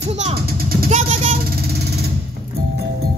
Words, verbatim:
出发，go go go！